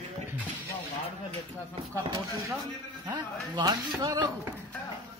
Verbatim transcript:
ward का जितना सबका फोटो था, वार्ड भी सारा